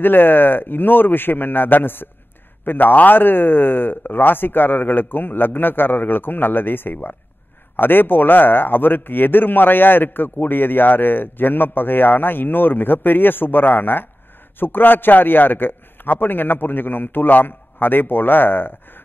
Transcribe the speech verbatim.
இதில் இன்னொரு விஷயம் என்ன, தனுசு. இப்போ இந்த ஆறு ராசிக்காரர்களுக்கும் லக்னக்காரர்களுக்கும் நல்லதே செய்வார். அதே போல் அவருக்கு எதிர்மறையாக இருக்கக்கூடியது யார், ஜென்ம பகையான இன்னொரு மிகப்பெரிய சுபரான சுக்கிராச்சாரியாருக்கு. அப்போ நீங்கள் என்ன புரிஞ்சுக்கணும், துலாம், அதே போல்